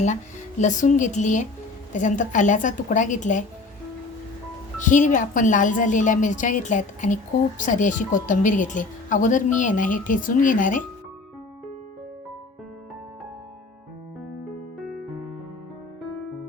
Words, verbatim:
लसूण घेतली आहे, त्याच्यानंतर आल्याचा तुकडा घेतला आहे, हिरव्या पण लाल झालेल्या मिरच्या घेतल्या आहेत आणि खूप सारी अशी कोथिंबीर घेतली. अगोदर मी आहे ना हे ठेचून घेणार आहे.